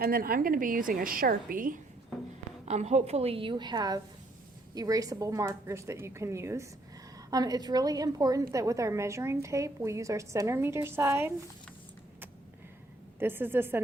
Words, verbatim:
And then I'm going to be using a Sharpie. Um, hopefully you have erasable markers that you can use. Um, it's really important that with our measuring tape, we use our centimeter side. This is the centimeter.